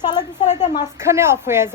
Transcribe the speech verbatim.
চালাতে চালাতে মাঝখানে অফ হয়ে